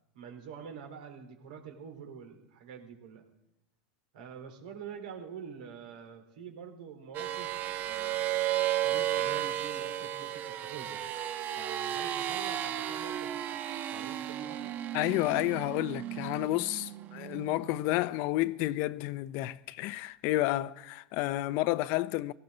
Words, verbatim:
منزوعة منها بقى الديكورات الأوفر والحاجات دي كلها. آه بس برضه نرجع ونقول آه في برضه مواقف ايوه ايوه هقول لك يعني. انا بص، الموقف ده موتني بجد من الضحك. ايه بقى؟ آه مره دخلت المطعم